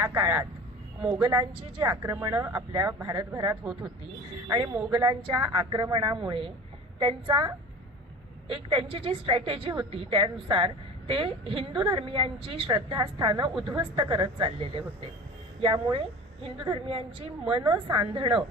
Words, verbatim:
या काळात मोगलांची जी आक्रमणं आपल्या भारतभरात होत होती आणि मोगलांच्या आक्रमणामुळे त्यांचा एक त्यांची जी स्ट्रॅटेजी होती त्यानुसार ते हिंदू धर्मियांची श्रद्धास्थानं उद्ध्वस्त करत चाललेले होते. यामुळे हिंदू धर्मियांची मन सांधणं